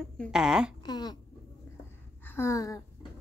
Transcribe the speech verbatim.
ä, ä,